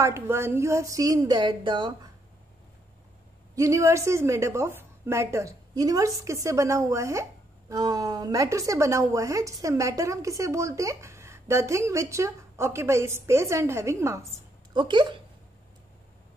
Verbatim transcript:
part one, you have seen that the universe is made up of matter. universe किससे बना हुआ है? Matter uh, से बना हुआ है, जिसे मैटर हम किसे बोलते हैं? The thing which occupies space and having mass. Okay?